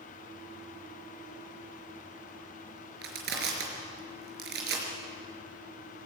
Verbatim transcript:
(no speech)